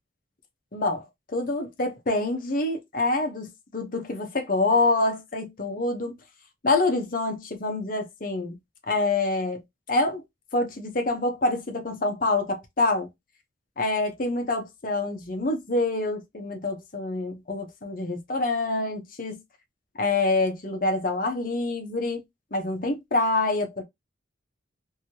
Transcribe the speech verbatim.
Bom, tudo depende, é, do do do que você gosta e tudo. Belo Horizonte, vamos dizer assim, eh, é um vou te dizer que é um pouco parecida com São Paulo, capital. Eh, tem muita opção de museus, tem muita opção opção de restaurantes, eh, de lugares ao ar livre, mas não tem praia, por